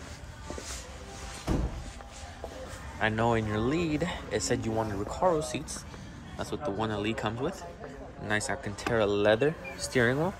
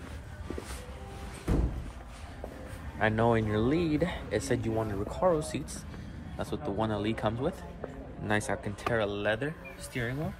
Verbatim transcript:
I know in your lead, it said you wanted Recaro seats. That's what the one Elite comes with. Nice Alcantara leather steering wheel.